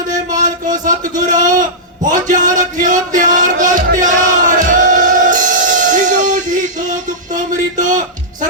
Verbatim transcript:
ਦੇ ਮਾਲਕੋ ਸਤਿਗੁਰੂ ਫੌਜਾਂ ਰੱਖਿਓ ਤਿਆਰ ਬਰ ਤਿਆਰ ਹਿੰਦੂ ਸ਼ਹੀਦੋਂ ਗੁਪਤੋ ਮਰੀਦੋ